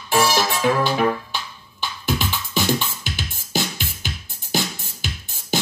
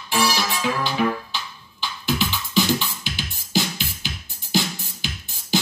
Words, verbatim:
(no speech)